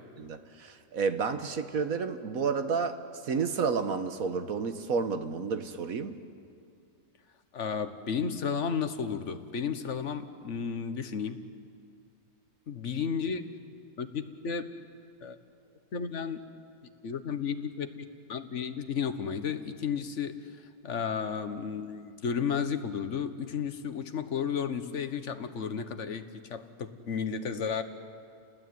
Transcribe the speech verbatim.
şekilde. Ee, ben teşekkür ederim. Bu arada senin sıralaman nasıl olurdu? Onu hiç sormadım. Onu da bir sorayım. Ee, benim sıralamam nasıl olurdu? Benim sıralamam hmm, düşüneyim. Birinci öncelikle e, muhtemelen zaten birinci ben birinci zihin okumaydı. İkincisi e, görünmezlik olurdu. Üçüncüsü uçmak olurdu. Dördüncüsü de elektrik çarpmak olurdu. Ne kadar elektrik çarpıp millete zarar